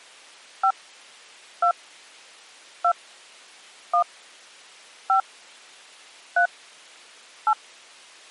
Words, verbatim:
(no speech)